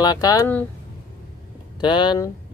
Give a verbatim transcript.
nyalakan dan